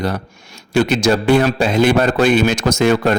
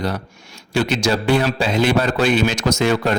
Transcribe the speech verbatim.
क्योंकि जब भी हम पहली बार कोई इमेज को सेव कर